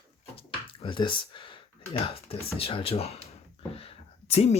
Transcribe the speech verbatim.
Weil das, ja, das ist halt schon ziemlich